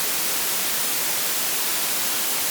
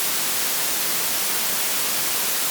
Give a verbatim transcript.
(no speech)